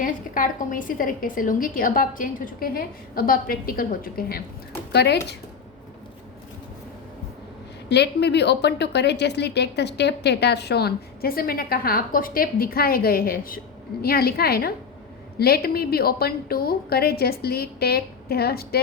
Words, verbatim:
Tenth के card को मैं इसी तरीके से लूँगी कि अब आप चेंज हो चुके हैं, अब आप प्रैक्टिकल हो चुके हैं। करेज, let me be open to courageously take the step that are shown. जैसे मैंने कहा आपको स्टेप दिखाए गए हैं, यहाँ लिखा है ना, let me be open to courageously take the step